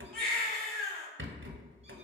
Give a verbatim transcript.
(no speech)